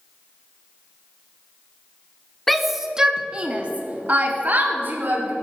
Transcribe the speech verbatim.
Mister Penis, I found you a